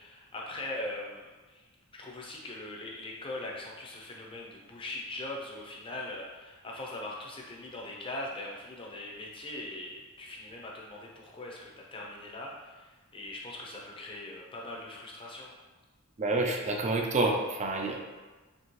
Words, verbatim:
Après, euh, je trouve aussi que l'école accentue ce phénomène de bullshit jobs où au final, à force d'avoir tous été mis dans des cases, ben, on finit dans des métiers et tu finis même à te demander pourquoi est-ce que tu as terminé là. Et je pense que ça peut créer euh, pas mal de frustration. Bah ouais, je suis d'accord avec toi. Enfin, il y a-